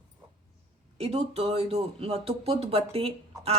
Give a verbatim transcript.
ಇದು ಇದು ತುಪ್ಪದ ಬತ್ತಿ